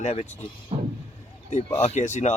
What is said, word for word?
ਵਿੱਚ ਜੀ ਤੇ ਆ ਕੇ ਅਸੀਂ ਨਾ